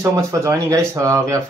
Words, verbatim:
so much for joining, guys. Uh, we have